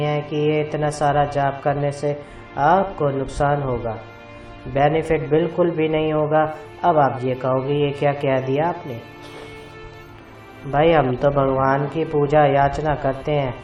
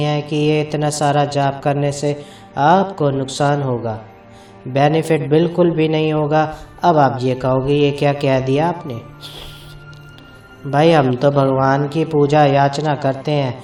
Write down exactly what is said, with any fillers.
है कि ये इतना सारा जाप करने से आपको नुकसान होगा, बेनिफिट बिल्कुल भी नहीं होगा। अब आप ये कहोगे ये क्या कह दिया आपने? भाई हम तो भगवान की पूजा याचना करते हैं,